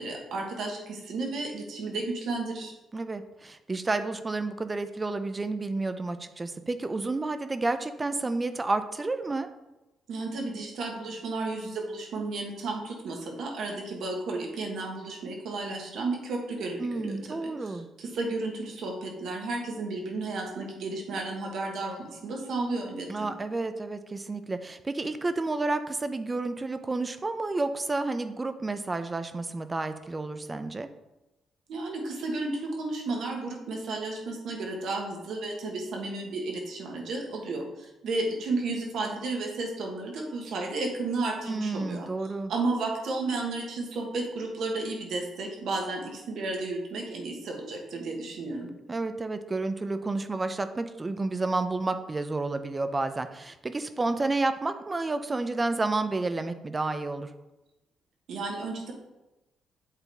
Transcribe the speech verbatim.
eee, arkadaşlık hissini ve iletişimi de güçlendirir. Evet. Dijital buluşmaların bu kadar etkili olabileceğini bilmiyordum açıkçası. Peki uzun vadede gerçekten samimiyeti arttırır mı? Yani, tabii dijital buluşmalar yüz yüze buluşmanın yerini tam tutmasa da aradaki bağı koruyup yeniden buluşmayı kolaylaştıran bir köprü görevi görüyor Hımm, tabii. doğru. Kısa görüntülü sohbetler herkesin birbirinin hayatındaki gelişmelerden haberdar olmasını da sağlıyor elbette. A, evet, evet, kesinlikle. Peki ilk adım olarak kısa bir görüntülü konuşma mı yoksa, hani, grup mesajlaşması mı daha etkili olur sence? Yani, kısa görüntülü konuşmalar grup mesajlaşmasına göre daha hızlı ve tabii samimi bir iletişim aracı oluyor ve çünkü yüz ifadeleri ve ses tonları da bu sayede yakınlığı artırmış Hımm, oluyor. doğru. Ama vakti olmayanlar için sohbet grupları da iyi bir destek. Bazen ikisini bir arada yürütmek en iyisi olacaktır diye düşünüyorum. Evet, evet, görüntülü konuşma başlatmak için uygun bir zaman bulmak bile zor olabiliyor bazen. Peki spontane yapmak mı yoksa önceden zaman belirlemek mi daha iyi olur? Yani, önceden